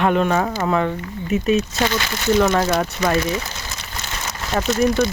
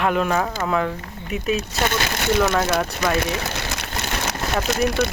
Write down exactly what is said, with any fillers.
ভালো না, আমার দিতে ইচ্ছা করতেছিল না গাছ বাইরে। এতদিন তো